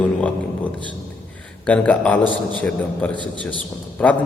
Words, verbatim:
వాక్యం బోధిస్తుంది కనుక ఆలోచన చేద్దాం, పరీక్ష చేసుకుందాం, ప్రార్థన